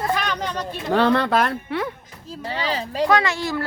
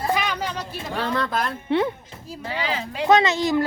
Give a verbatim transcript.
ข้าวไม่เอามากินมามาปานกินแม่คนน่ะอิ่ม